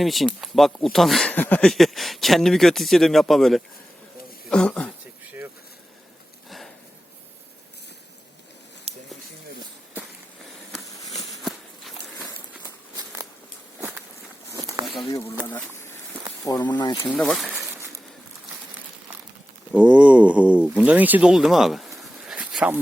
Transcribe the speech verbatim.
Benim için bak utan. Kendimi kötü hissediyorum, yapma böyle. Çek bir şey yok. Senin işin verir. Takılıyor burada da. Ormanın içinde bak. Oo, bunların içi dolu değil mi abi? Tam